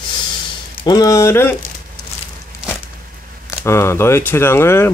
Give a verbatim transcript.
오늘은 어, 너의 췌장을